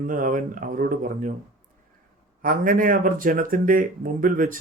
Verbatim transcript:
എന്ന് അവൻ അവരോട് പറഞ്ഞു. അങ്ങനെ അവർ ജനത്തിൻ്റെ മുമ്പിൽ വെച്ച്